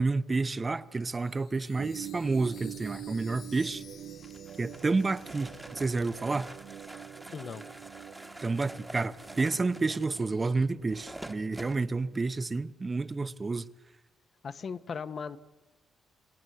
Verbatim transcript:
um peixe lá, que eles falam que é o peixe mais famoso que eles têm lá, que é o melhor peixe, que é tambaqui. Não sei se você já ouviu falar. Não. Tambaqui. Cara, pensa num peixe gostoso. Eu gosto muito de peixe. E realmente é um peixe, assim, muito gostoso. Assim, para man...